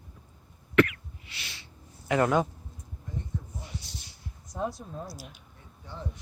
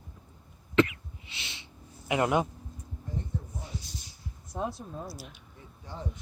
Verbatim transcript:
I don't know. I think there was. Sounds familiar. It does.